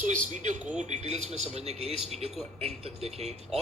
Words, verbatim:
तो इस वीडियो को डिटेल्स में समझने के लिए इस वीडियो को एंड तक देखें।